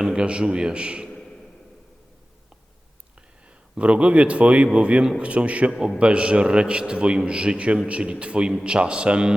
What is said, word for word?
angażujesz. Wrogowie Twoi bowiem chcą się obeżreć Twoim życiem, czyli Twoim czasem.